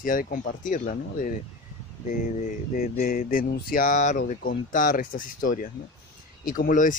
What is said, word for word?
de compartirla, ¿no? de, de, de, de, de denunciar o de contar estas historias, ¿no? Y como lo decía